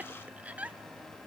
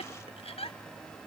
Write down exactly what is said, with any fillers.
(no speech)